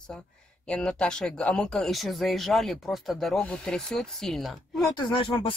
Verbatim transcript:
Я Наташа, а мы еще заезжали, просто дорогу трясет сильно. Ну, ты знаешь, вам